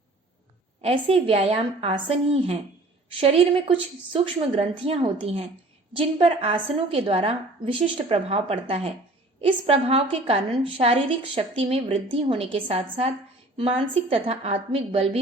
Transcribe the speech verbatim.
ऐसे व्यायाम आसन ही हैं। शरीर में कुछ सूक्ष्म ग्रंथियां होती हैं जिन पर आसनों के द्वारा विशिष्ट प्रभाव पड़ता है। इस प्रभाव के कारण शारीरिक शक्ति में वृद्धि होने के साथ साथ मानसिक तथा आत्मिक बल भी